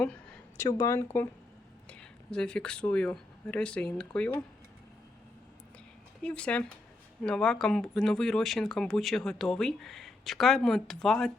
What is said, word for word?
цю банку, зафіксую резинкою. І все. Нова, новий розчин камбучі готовий. Чекаємо два